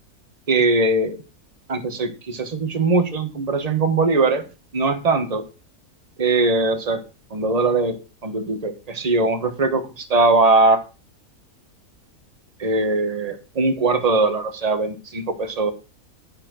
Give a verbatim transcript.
que aunque se, quizás se escuche mucho en comparación con bolívares, no es tanto. Eh, o sea, con dos dólares, cuando tú, qué, qué sé yo, un refresco costaba eh, un cuarto de dólar, o sea, veinticinco pesos